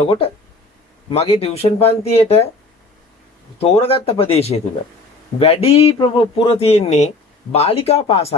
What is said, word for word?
එතකොට මගේ ටියුෂන් පන්තියට තෝරගත්ත ප්‍රදේශය තුල වැඩි පුර තියෙන්නේ බාලිකා පාසල්